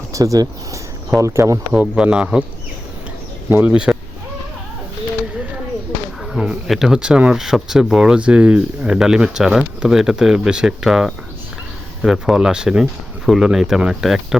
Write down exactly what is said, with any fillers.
হচ্ছে যে ফল কেমন হোক বা না হোক, মূল বিষয় এটা হচ্ছে আমার সবচেয়ে বড় যে ডালিমের চারা। তবে এটাতে বেশি একটা এবার ফল আসেনি, ফুলও নেই তেমন একটা, একটা